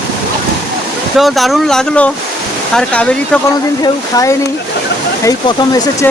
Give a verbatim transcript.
তো দারুণ লাগলো। আর কাবেরি তো কোনোদিন ঢেউ খায়নি, এই প্রথম এসেছে।